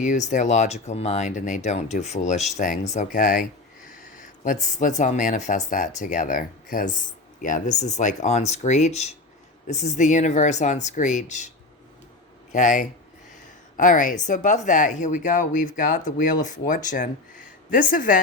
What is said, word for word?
use their logical mind and they don't do foolish things, okay? Let's let's all manifest that together, because, yeah, this is like on Screech. This is the universe on Screech, okay? All right, so above that, here we go. We've got the Wheel of Fortune. This event